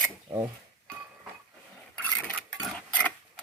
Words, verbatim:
เอา